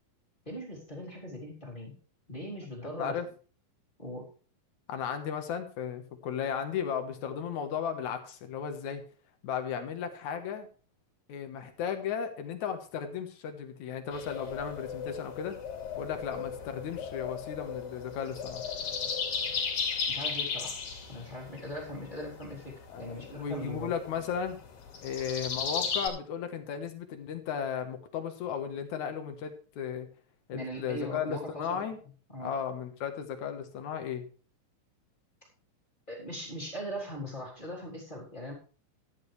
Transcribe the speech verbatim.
ليه مش بتستغل حاجه زي دي في التعليم؟ ليه مش انت بتدرب؟ عارف، و... انا عندي مثلا في في الكليه عندي بقى بيستخدموا الموضوع بقى بالعكس، اللي هو ازاي بقى بيعمل لك حاجه إيه، محتاجه ان انت ما تستخدمش شات جي بي تي. يعني انت مثلا لو بنعمل برزنتيشن او كده، بقول لك لا ما تستخدمش وسيله من الذكاء الاصطناعي. مش عارف ليه بصراحه. انا مش عارف، مش قادر افهم، مش قادر افهم إيه الفكره، يعني مش قادر ويجيبوا افهم. لك مثلا إيه، مواقع بتقول لك انت نسبه اللي انت مقتبسه او اللي انت نقله من شات إيه، من ال- ايوه الذكاء مواقع التواصل الاصطناعي. الاجتماعي. اه. اه، من شات الذكاء الاصطناعي ايه. مش مش قادر افهم بصراحه، مش قادر افهم ايه السبب يعني.